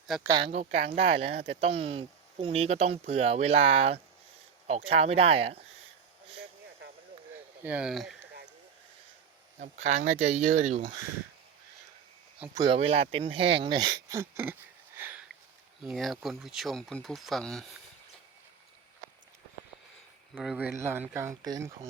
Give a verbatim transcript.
ถ้ากลางก็กลางได้แล้วนะแต่ต้องพรุ่งนี้ก็ต้องเผื่อเวลาออกเช้าไม่ได้อะน้ำค้างน่าจะเยอะอยู่ต้องเผื่อเวลาเต็นท์แห้งเลยนี่นะคุณผู้ชมคุณผู้ฟังบริเวณลานกลางเต็นท์ของ